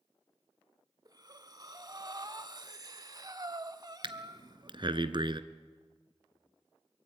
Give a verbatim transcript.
Heavy breathing.